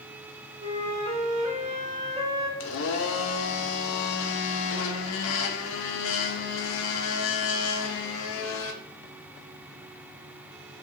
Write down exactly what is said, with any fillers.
(no speech)